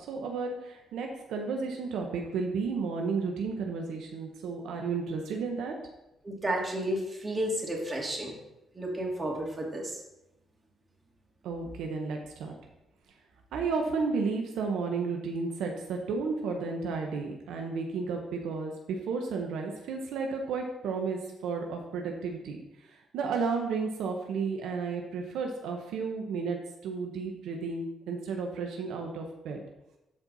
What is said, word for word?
So our next conversation topic will be morning routine conversation. So are you interested in that? That really feels refreshing. Looking forward for this. Okay, then let's start. I often believe the morning routine sets the tone for the entire day, and waking up because before sunrise feels like a quiet promise for of productivity. The alarm rings softly and I prefer a few minutes to deep breathing instead of rushing out of bed.